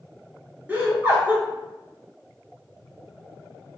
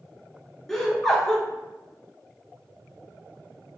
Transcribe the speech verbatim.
(no speech)